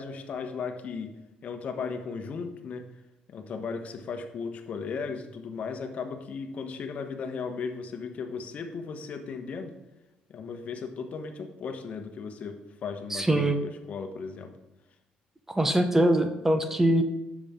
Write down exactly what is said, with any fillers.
um estágio lá que é um trabalho em conjunto, né? É um trabalho que você faz com outros colegas e tudo mais, acaba que quando chega na vida real mesmo, você vê que é você por você atendendo, é uma vivência totalmente oposta, né, do que você faz numa Sim. escola, por exemplo. Com certeza, tanto que